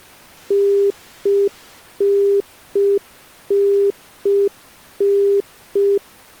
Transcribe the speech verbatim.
(no speech)